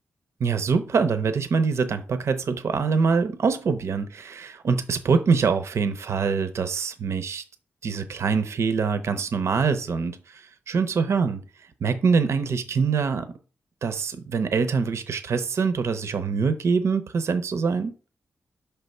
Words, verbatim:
Ja, super, dann werde ich mal diese Dankbarkeitsrituale mal ausprobieren. Und es beruhigt mich auch auf jeden Fall, dass mich diese kleinen Fehler ganz normal sind. Schön zu hören. Merken denn eigentlich Kinder, dass, wenn Eltern wirklich gestresst sind oder sich auch Mühe geben, präsent zu sein?